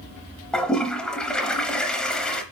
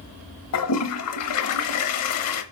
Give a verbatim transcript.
(no speech)